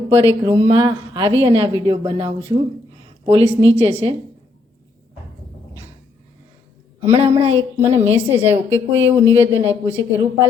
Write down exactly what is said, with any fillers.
ઉપર એક રૂમમાં આવી અને આ વિડીયો બનાવું છું. પોલીસ નીચે છે. હમણાં હમણાં એક મને મેસેજ આવ્યો કે કોઈ એવું નિવેદન આપ્યું છે કે રૂપાલ